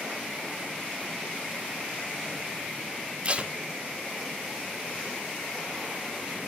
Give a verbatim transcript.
(no speech)